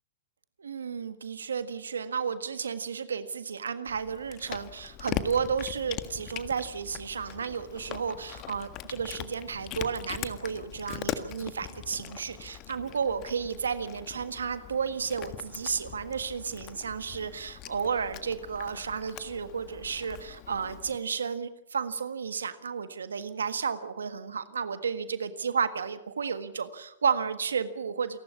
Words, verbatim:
嗯，的确的确。那我之前其实给自己安排的日程，很多都是集中在学习上。那有的时候，呃，这个时间排多了，难免会有这样的一种逆反的情绪。那如果我可以在里面穿插多一些我自己喜欢的事情，像是偶尔这个刷个剧，或者是呃健身放松一下，那我觉得应该效果会很好。那我对于这个计划表也不会有一种望而却步，或者